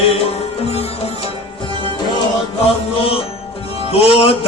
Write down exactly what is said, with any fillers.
दो